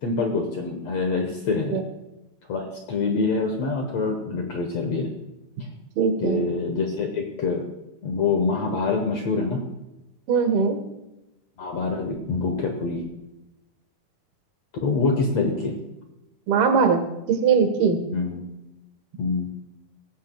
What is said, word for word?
Simple question है, इससे है, थोड़ा हिस्ट्री भी है उसमें और थोड़ा लिटरेचर भी है। ठीक है। कि जैसे एक वो महाभारत मशहूर है ना, हम्म हम्म महाभारत बुक है पूरी, तो वो किसने लिखी है? महाभारत किसने लिखी? हम्म, हम्म,